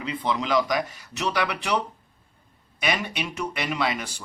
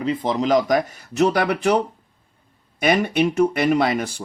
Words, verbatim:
भी फॉर्मूला होता है जो होता है बच्चों n into N minus one.